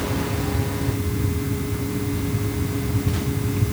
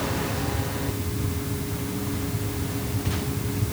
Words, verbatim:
(no speech)